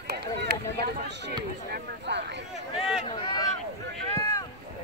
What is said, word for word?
Nobody wants shoes, number five.